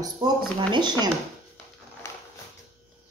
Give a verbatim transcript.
Spoku z wami jeszcze.